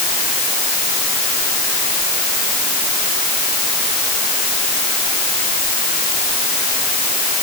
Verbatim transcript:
(no speech)